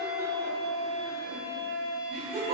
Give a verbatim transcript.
(no speech)